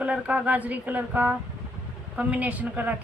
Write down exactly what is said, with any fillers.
colour का गाजरी colour का combination करा